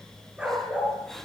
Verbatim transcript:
(no speech)